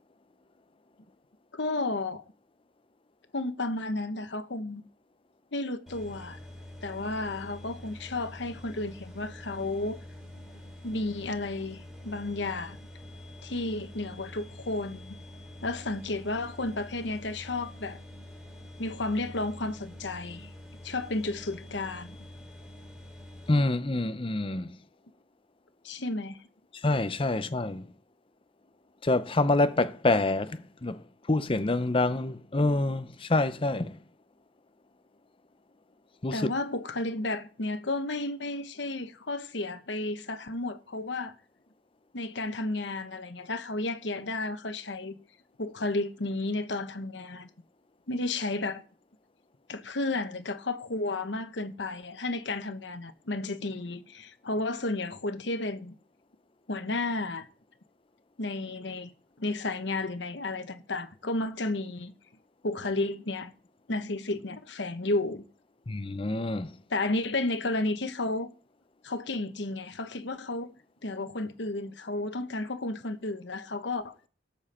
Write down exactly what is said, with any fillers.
ก็คงประมาณนั้น แต่เขาคงไม่รู้ตัว แต่ว่าเขาก็คงชอบให้คนอื่นเห็นว่าเขามีอะไรบางอย่างที่เหนือกว่าทุกคน แล้วสังเกตว่าคนประเภทนี้จะชอบแบบมีความเรียกร้องความสนใจ ชอบเป็นจุดศูนย์กลาง อืมอืมอืมใช่ไหม ใช่ใช่ใช่จะทำอะไรแปลกๆแบบพูดเสียงดังๆเออใช่ใช่รู้สึกแต่ว่าบุคลิกแบบเนี้ยก็ไม่ไม่ใช่ข้อเสียไปซะทั้งหมดเพราะว่าในการทำงานอะไรเงี้ยถ้าเขาแยกแยะได้ว่าเขาใช้บุคลิกนี้ในตอนทำงานไม่ได้ใช้แบบกับเพื่อนหรือกับครอบครัวมากเกินไปอะถ้าในการทำงานอ่ะมันจะดีเพราะว่าส่วนใหญ่คนที่เป็นหัวหน้าในในในสายงานหรือในอะไรต่างๆก็มักจะมีบุคลิกเนี้ยนาร์ซิสสิสเนี่ยแฝงอยู่ อืมแต่อันนี้เป็นในกรณีที่เขาเขาเก่งจริงไงเขาคิดว่าเขาเหนือกว่าคนอื่นเขาต้องการควบคุมคนอื่นแล้วเขาก็